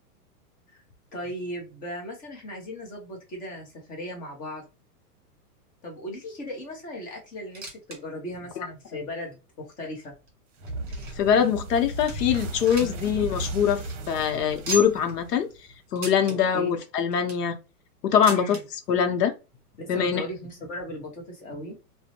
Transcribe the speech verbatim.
طيب آه، مثلا احنا عايزين نظبط كده سفرية مع بعض. طب قولي لي كده ايه مثلا الأكلة اللي نفسك تجربيها مثلا في بلد مختلفة؟ في بلد مختلفة، في التشورز دي مشهورة في آه، يوروب عامة، في هولندا اوكي. وفي ألمانيا، وطبعا امم بطاطس هولندا. لسه بما كنت انك اقولك نفسي اجرب البطاطس قوي.